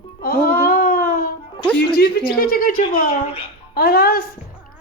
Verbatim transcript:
Aa, civciv mi çıkacak acaba? Aras,